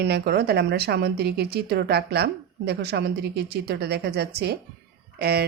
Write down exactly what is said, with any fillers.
নির্ণয় করো। তাহলে আমরা সামুদ্রিকের চিত্রটা আঁকলাম। দেখো সামুদ্রিকের চিত্রটা দেখা যাচ্ছে। এর